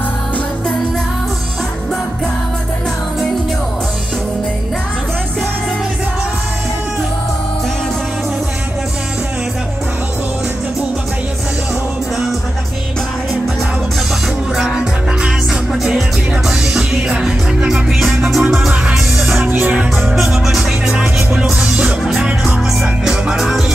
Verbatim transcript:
Matanaw at baka matanawin nyo ang tunay na kasaysayan ko. Nakautulan dyan po ba kayo sa loob ng malaki bahay, malawak na bakuran, mataas na pader, pinapaligiran, at nakapilang ang mamamahal sa sakyan. Mga bantay na lagi bulong ang bulong, wala namang kasal pero marami